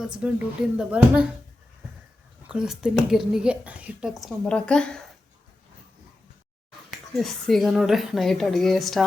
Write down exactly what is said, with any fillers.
Husband ಡ್ಯೂಟಿಯಿಂದ ಬರೋಣ, ಕಳಿಸ್ತೀನಿ ಗಿರ್ನಿಗೆ ಹಿಟ್ಟು ಹಾಕ್ಸ್ಕೊಂಬರಕ್ಕೆ. ಎಸ್ ಈಗ ನೋಡ್ರಿ ನೈಟ್ ಅಡುಗೆ ಸ್ಟಾರ್ಟ್.